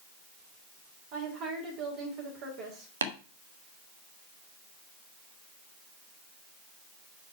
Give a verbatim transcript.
I have hired a building for the purpose.